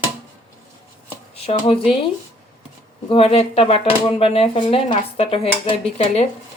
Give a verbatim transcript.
সহজেই ঘরে একটা বাটার বন বানিয়ে ফেললে নাস্তাটা হয়ে যায় বিকালের।